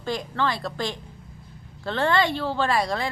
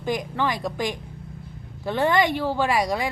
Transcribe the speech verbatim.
เปะน้อยกับเปะก็เลยอยู่บ่ได้ก็เลย